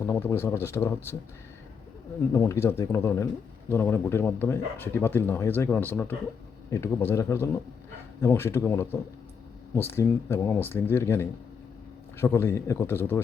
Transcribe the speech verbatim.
মতো পরিচালনা করার চেষ্টা করা হচ্ছে, এমনকি যাতে কোনো ধরনের জনগণের ভোটের মাধ্যমে সেটি বাতিল না হয়ে যায় কোরআন সুন্নাহটুকু এটুকু বজায় রাখার জন্য, এবং সেটুকু মূলত মুসলিম এবং অমুসলিমদের জ্ঞানী সকলেই একত্রে যৌথ